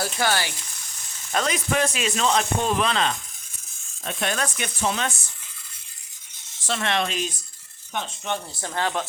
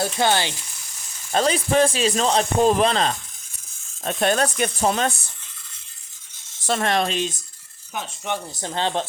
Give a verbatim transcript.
Okay. At least Percy is not a poor runner. Okay, let's give Thomas. Somehow he's kind of struggling somehow, but